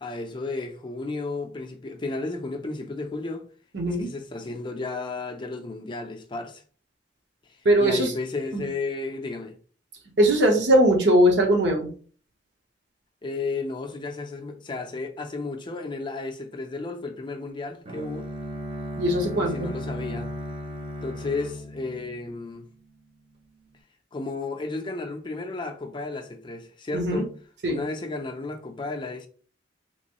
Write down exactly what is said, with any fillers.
a eso de junio, principio, finales de junio, principios de julio, es que Ujú. se está haciendo ya, ya los mundiales, parce. Pero Y eso, ahí es- pues ese, dígame, eso se hace hace mucho o es algo nuevo. eh, no, eso ya se hace, se hace hace mucho, en el A S tres de LOL fue el primer mundial que hubo, ¿Y eso hace por si no cuánto? lo sabía. Entonces, em, como ellos ganaron primero la Copa de la C tres, ¿cierto? Ujú, Una sí. vez se ganaron la Copa de la